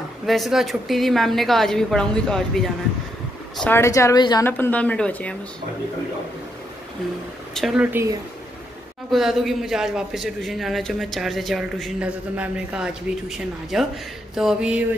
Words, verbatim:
वैसे तो छुट्टी थी, मैम ने कहा आज भी पढ़ाऊंगी तो आज भी जाना है। साढ़े चार बजे जाना, पंद्रह मिनट बचे हैं बस। चलो ठीक है। आपको बता दूँ कि मुझे आज वापस से ट्यूशन जाना है, जो मैं चार से चार ट्यूशन जाता तो मैम ने कहा आज भी ट्यूशन आ जाओ। तो अभी